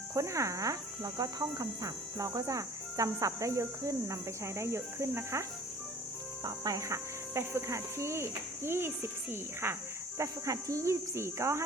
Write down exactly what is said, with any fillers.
ค้นหาแล้วก็ท่องคำศัพท์เราก็จะจำศัพท์ได้เยอะขึ้นนำไปใช้ได้เยอะขึ้นนะคะต่อไปค่ะแบบฝึกหัดที่ยี่สิบสี่ค่ะแบบฝึกหัดที่ยี่สิบสี่ก็